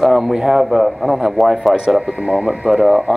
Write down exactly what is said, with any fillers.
Um, we have, uh, I don't have Wi-Fi set up at the moment, but uh,